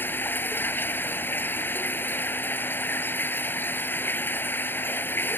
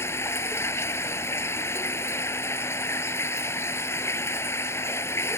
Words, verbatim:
(no speech)